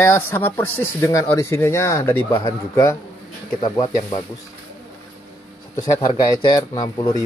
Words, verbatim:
Kayak sama persis dengan orisinilnya, dari bahan juga kita buat yang bagus. Satu set harga ecer enam puluh ribu.